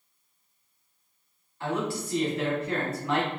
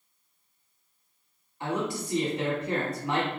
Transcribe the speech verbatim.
I looked to see if their appearance might